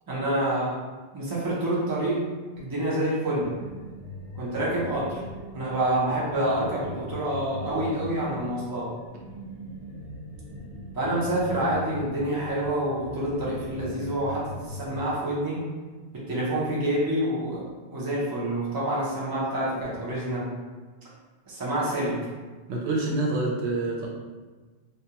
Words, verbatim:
انا مسافر طول الطريق، الدنيا زي الفل. كنت راكب قطر. انا ب- بحب اركب القطورة قوي قوي عن المواصلات. فانا مسافر عادي والدنيا حلوة وطول الطريق في اللذيذ، وحاطط السماعة في ودني، التليفون في جيبي و... وزي الفل. وطبعا السماعة بتاعتي كانت اوريجينال، السماعة سلك. ما تقولش انها اتغيرت.